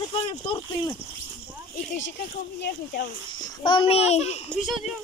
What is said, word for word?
С вами торт имя. И кажи, как он ехать. Ами...